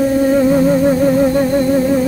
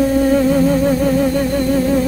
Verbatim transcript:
(no speech)